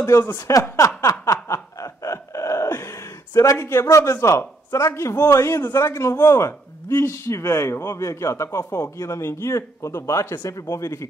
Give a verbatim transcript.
Meu Deus do céu. Será que quebrou, pessoal? Será que voa ainda? Será que não voa? Vixe, velho. Vamos ver aqui, ó. Tá com a folguinha na Mengear. Quando bate é sempre bom verificar.